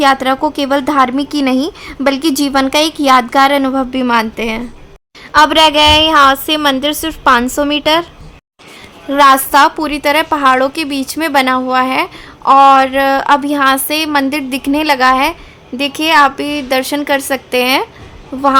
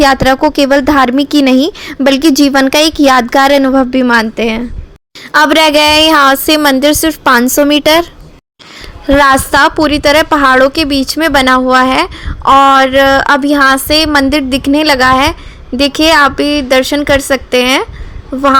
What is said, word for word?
यात्रा को केवल धार्मिक ही नहीं बल्कि जीवन का एक यादगार अनुभव भी मानते हैं। अब रह गया है यहाँ से मंदिर सिर्फ पाँच सौ मीटर। रास्ता पूरी तरह पहाड़ों के बीच में बना हुआ है और अब यहाँ से मंदिर दिखने लगा है। देखिए, आप भी दर्शन कर सकते हैं। वहाँ